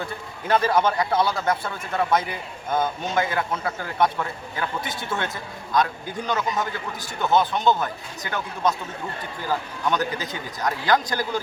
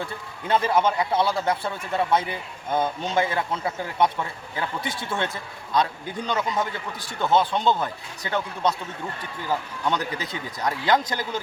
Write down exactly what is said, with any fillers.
ইনাদের আবার একটা আলাদা ব্যবসা রয়েছে, যারা বাইরে মুম্বাই এরা কন্ট্রাক্টরের কাজ করে, এরা প্রতিষ্ঠিত হয়েছে। আর বিভিন্ন রকমভাবে যে প্রতিষ্ঠিত হওয়া সম্ভব হয় সেটাও কিন্তু বাস্তবিক রূপচিত্রে এরা আমাদেরকে দেখিয়ে দিয়েছে। আর ইয়াং ছেলেগুলো